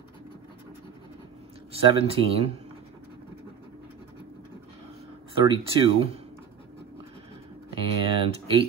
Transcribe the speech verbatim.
seventeen, thirty-two, and eight.